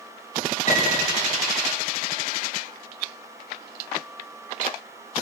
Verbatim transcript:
(no speech)